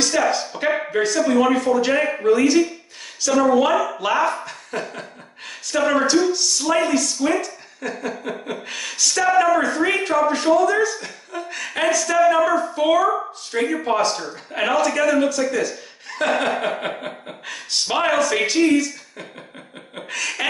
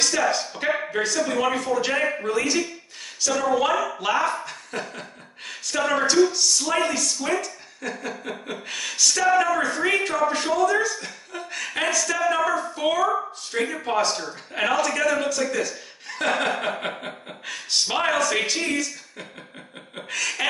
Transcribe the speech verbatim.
steps, okay? Very simple. You want to be photogenic, real easy. Step number one, laugh. Step number two, slightly squint. Step number three, drop your shoulders. And step number four, straighten your posture. And all together it looks like this. Smile, say cheese. And